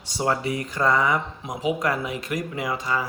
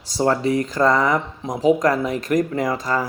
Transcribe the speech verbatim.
สวัสดีครับมาพบกันในคลิปแนวทาง